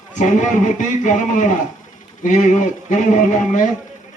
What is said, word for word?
சல்வார்பட்டி கடமலடா கடல் வரலாம்னு